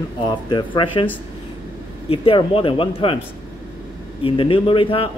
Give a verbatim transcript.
of the fractions. If there are more than one terms in the numerator